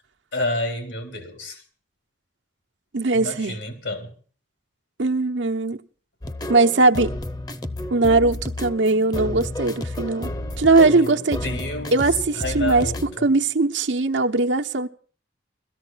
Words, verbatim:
Ai, meu Deus. Pois é. Imagina então. Uhum. Mas sabe, o Naruto também eu não gostei do final. De, na verdade, eu não Meu gostei de... Eu Deus. Ai, assisti mais Naruto. porque eu me senti na obrigação